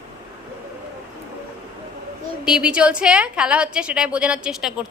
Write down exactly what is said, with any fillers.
TV চলছে, খেলা হচ্ছে, সেটাই বোঝানোর চেষ্টা করছি।